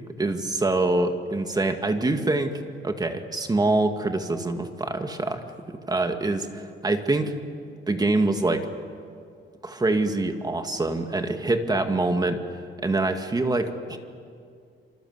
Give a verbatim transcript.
is so insane. I do think, okay, small criticism of BioShock uh, is I think the game was like crazy awesome and it hit that moment. And then I feel like